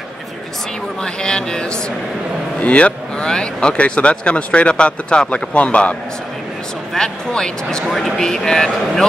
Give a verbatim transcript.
If you can see where my hand is. Yep. All right. Okay, so that's coming straight up out the top like a plumb bob. So, so that point is going to be at no